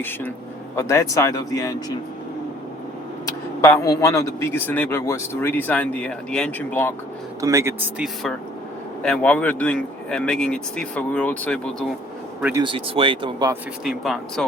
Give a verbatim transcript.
on that side of the engine. But one of the biggest enablers was to redesign the uh, the engine block to make it stiffer. And while we were doing uh, making it stiffer, we were also able to reduce its weight of about fifteen pounds. So